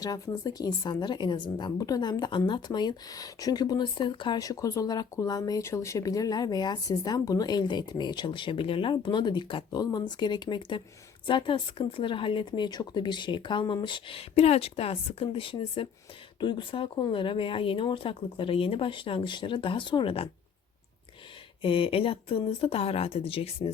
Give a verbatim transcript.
Etrafınızdaki insanlara en azından bu dönemde anlatmayın. Çünkü bunu size karşı koz olarak kullanmaya çalışabilirler veya sizden bunu elde etmeye çalışabilirler. Buna da dikkatli olmanız gerekmekte. Zaten sıkıntıları halletmeye çok da bir şey kalmamış. Birazcık daha sıkın dişinizi. Duygusal konulara veya yeni ortaklıklara, yeni başlangıçlara daha sonradan el attığınızda daha rahat edeceksiniz.